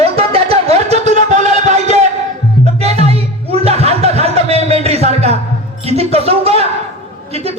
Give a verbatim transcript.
बोलतो त्याच्या वरच तुला बोलायला पाहिजे तर ते नाही, उलटा खालता खालता मेंढरी सारखा. किती कसं उगा किती